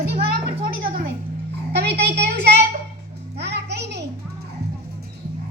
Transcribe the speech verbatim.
બધી મારા પર છોડી દો તમે. તમે કઈ કહ્યું સાહેબ? ના ના કઈ નહીં.